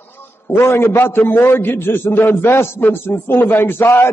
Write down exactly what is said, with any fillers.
worrying about their mortgages and their investments and full of anxiety.